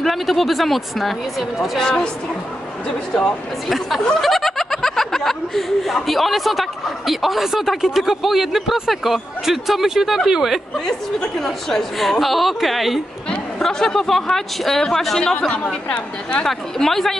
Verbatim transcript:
Dla mnie to byłoby za mocne. Jezu, ja bym to chciała... Gdzie byś chciała? Ja bym I one są tak, i one są takie tylko po jednym prosecco. Czy co myśmy tam piły? My jesteśmy takie na trzeźwo. Okej. Okay. Proszę powąchać e, właśnie nowy... Mówię prawdę, tak? Tak, moim zdaniem